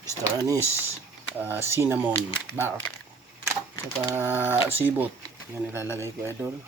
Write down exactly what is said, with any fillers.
star anise, uh, cinnamon bark, saka sibot. Yan ilalagay ko, idol.